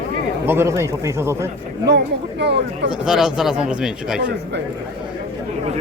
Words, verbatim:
Mogę rozmienić po pięćdziesiąt złotych? No, mogę, no... To, zaraz, zaraz wam rozmienić, czekajcie.